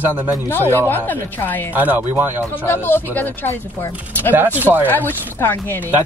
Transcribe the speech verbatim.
on the menu, no, so y'all we want them to try it. I know, we want y'all to try it. Comment down below if you guys have tried these before. That's fire. I wish it was cotton candy. That's